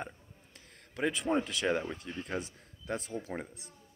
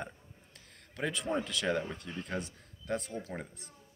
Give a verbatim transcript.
matter. But I just wanted to share that with you because that's the whole point of this.